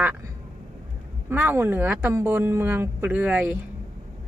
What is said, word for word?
เม่าเหนือตำบลเมืองเปลือย